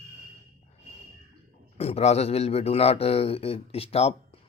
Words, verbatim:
process will be do not uh, stop.